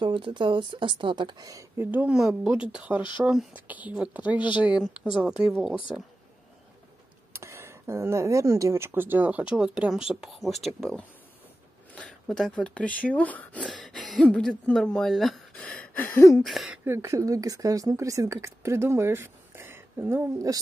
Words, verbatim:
что вот это остаток. И думаю, будет хорошо такие вот рыжие золотые волосы. Наверное, девочку сделаю. Хочу вот прям, чтобы хвостик был. Вот так вот прищу, и будет нормально. Как многие скажут, ну, Кристина, как ты придумаешь? Ну,